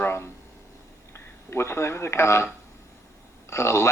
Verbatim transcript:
Um, what's the name of the company? Uh, uh,